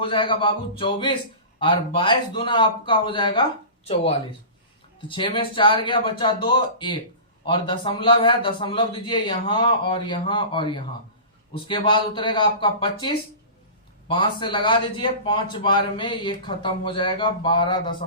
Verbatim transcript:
हो जाएगा बाबू चौबीस और बाईस दूना आपका हो जाएगा चौवालीस। तो छह में से चार गया, बचा दो, एक और दशमलव है, दशमलव दीजिए यहाँ और यहाँ और यहाँ। उसके बाद उतरेगा आपका पच्चीस, पांच से लगा दीजिए, पांच बार में ये खत्म हो जाएगा, बारह दशमलव